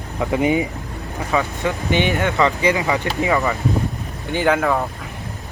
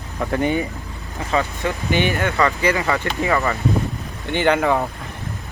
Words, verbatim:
พอตัวนี้ถอดชุดนี้ถอดเกียร์ต้องถอดชุดนี้ออกก่อนตัวนี้ดันออก